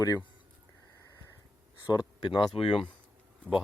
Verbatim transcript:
Сорт під назвою